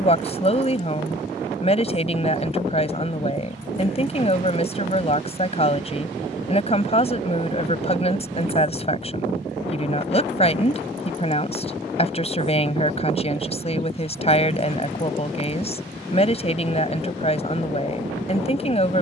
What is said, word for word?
He walked slowly home, meditating that enterprise on the way, and thinking over Mister Verloc's psychology in a composite mood of repugnance and satisfaction. "You do not look frightened," he pronounced, after surveying her conscientiously with his tired and equable gaze, meditating that enterprise on the way, and thinking over